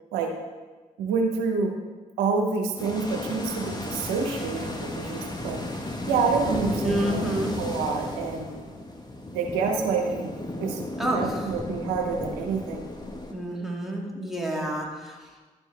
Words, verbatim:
like, went through all of these things, but she was sort of dissociated. She's like, yeah, I don't use it mm-hmm. a lot, and the gaslighting is oh. would be harder than anything. Mm-hmm. Yeah.